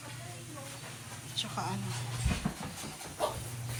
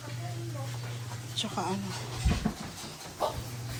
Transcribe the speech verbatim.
Tsaka ano.